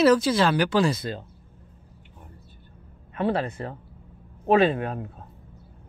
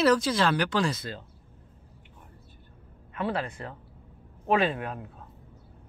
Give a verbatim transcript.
억지 제한 몇 번 했어요? 한 번도 안 했어요? 올해는 왜 합니까?